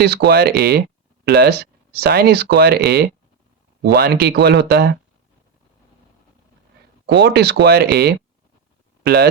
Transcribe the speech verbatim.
Square ए plus sine square ए one के equal होता है। कोट स्क्वायर ए प्लस